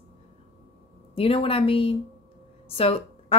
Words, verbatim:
You know what I mean? So